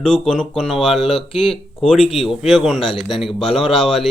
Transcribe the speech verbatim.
లడ్డు కొనుక్కున్న వాళ్ళకి కోడికి ఉపయోగం ఉండాలి, దానికి బలం రావాలి.